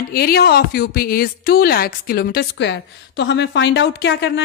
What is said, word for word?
Area of UP is to lakh kilometre square. तो हमें find out क्या करना है?